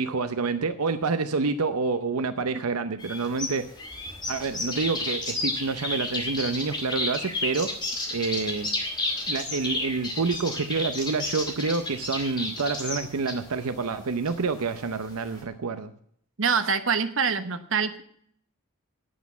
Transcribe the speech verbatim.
hijo básicamente, o el padre solito o una pareja grande, pero normalmente, a ver, no te digo que Stitch no llame la atención de los niños, claro que lo hace, pero eh, la, el, el público objetivo de la película yo creo que son todas las personas que tienen la nostalgia por la peli, no creo que vayan a arruinar el recuerdo. No, tal cual, es para los nostálgicos.